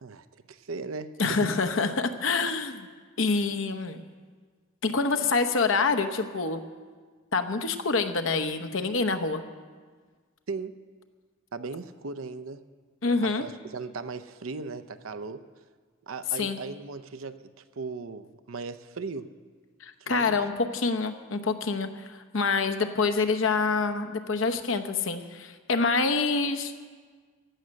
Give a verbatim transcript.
Ai, tem que ser, né? E, e quando você sai esse horário, tipo, tá muito escuro ainda, né? E não tem ninguém na rua. Sim, tá bem escuro ainda. Mas acho que Uhum. já não tá mais frio, né? Tá calor. A- Aí, aí no Sim. Monte já, tipo, amanhece frio, Cara, um ultimamente. pouquinho, um pouquinho. Mas depois ele já, depois já esquenta, assim. É mais.